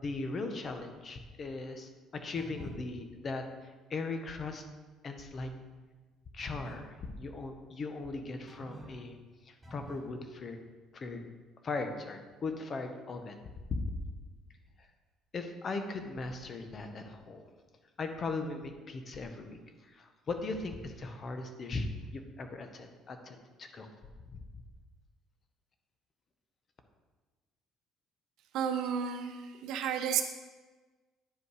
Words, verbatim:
The real challenge is achieving the that airy crust and slight char you on, you only get from a proper wood fired, fired, fired sorry wood fired oven. If I could master that at home, I'd probably make pizza every week. What do you think is the hardest dish you've ever attempt, attempted to cook? Um, the hardest